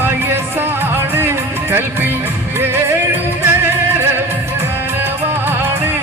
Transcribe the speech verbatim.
കൽപ്പിൽ